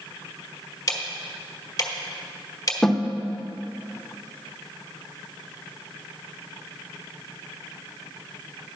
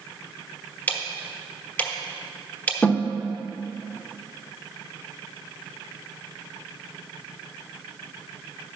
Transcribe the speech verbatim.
(no speech)